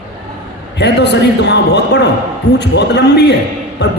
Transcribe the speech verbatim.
है तो शरीर तुम्हारा बहुत बड़ा, पूंछ बहुत लंबी है, पर